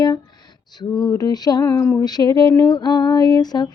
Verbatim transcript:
सूरु श्याम शरणु आय सब